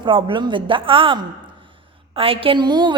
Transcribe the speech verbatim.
problem with the arm. I can move